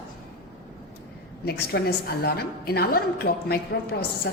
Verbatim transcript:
Next one is alarm. In alarm clock, microprocessor